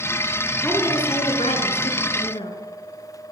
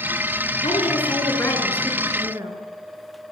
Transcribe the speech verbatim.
Har da sai da gwada cikin